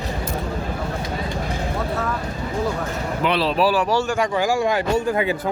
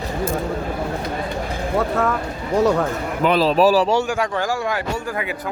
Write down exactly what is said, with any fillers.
কথা বলো ভাই, বলো বলো বলতে থাকো হেলাল ভাই, বলতে থাকেন।